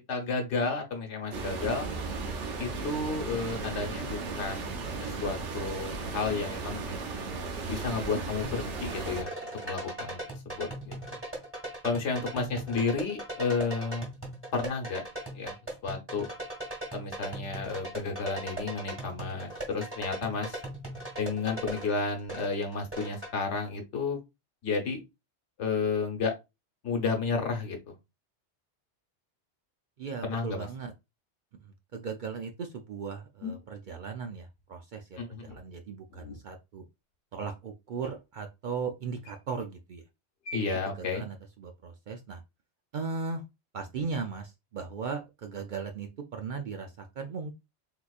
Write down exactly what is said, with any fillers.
Kita gagal atau misalnya masih gagal, itu, eee, tandanya bukan sesuatu hal yang memang bisa ngebuat kamu berhenti gitu ya, untuk melakukan hal tersebut gitu. Kalau misalnya untuk Masnya sendiri, eee, pernah nggak ya suatu, eee, misalnya, eee, kegagalan ini menimpa Mas, terus ternyata Mas dengan pemikiran, eee, yang Mas punya sekarang itu jadi, eee, nggak mudah menyerah gitu, Iya, pernah betul nggak Mas? banget. Mhm. Kegagalan itu sebuah, eee, perjalanan ya, proses ya, Mhm mhm. berjalan. Jadi bukan satu tolak ukur atau indikator gitu ya. Jadi Iya, oke. kegagalan adalah sebuah proses. Nah, eee, pastinya Mas, bahwa kegagalan itu pernah dirasakan mung